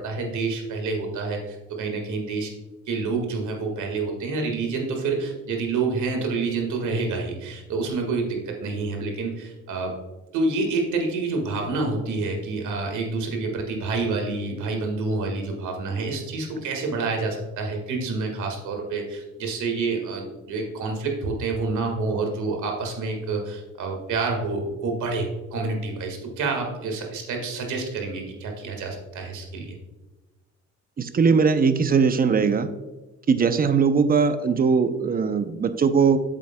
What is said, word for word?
होता है देश पहले होता है, तो कहीं न कहीं देश के लोग जो हैं वो पहले होते हैं। रिलीजन तो फिर यदि लोग हैं तो रिलीजन तो रहेगा ही, तो उसमें कोई दिक्कत नहीं है। लेकिन अ, तो ये एक तरीके की जो भावना होती है कि अ, एक-दूसरे के प्रति भाई वाली, भाई-बंधुओं वाली जो भावना है, इस चीज़ को कैसे बढ़ाया जा सकता है किड्स में ख़ास तौर पे, जिससे ये अ, जो एक कॉन्फ्लिक्ट होते हैं वो ना हो और जो आपस में एक अ, प्यार हो वो बढ़े कम्युनिटी वाइज़। तो क्या आप स स्टेप्स सजेस्ट करेंगे कि क्या किया जा सकता है इसके लिए? इसके लिए मेरा एक ही सजेशन रहेगा कि जैसे हम लोगों का जो अ, बच्चों को